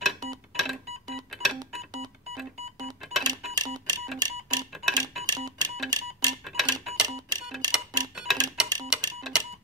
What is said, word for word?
(no speech)